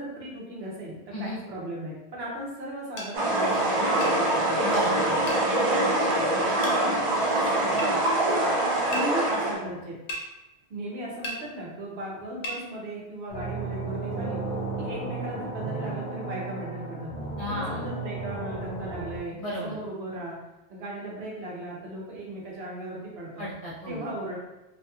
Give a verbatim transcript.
जर pre cooking असेल तर हं, हं. काहीच प्रॉब्लेम नाही. पण आपण सर्वसाधारण नेहमी असं म्हणतात ना, की बा बसमध्ये किंवा गाडीमध्ये गर्दी झाली, की एकमेकाला धक्का जरी लागला तरी बायका भांडण करतात. त्यांना हां, समजत नाही का मला धक्का लागलाय, बरोबर. समोर उभं राहा. गाडीला ब्रेक लागला तर लोकं एकमेकाच्या अंगावरती पडतात. पडतात. हो. तेव्हा ओरड